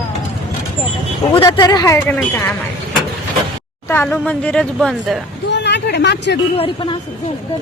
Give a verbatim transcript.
उद्या तरी आहे का नाही काय माहिती. चालू मंदिरच बंद. दोन आठवडे मागच्या गुरुवारी पण असं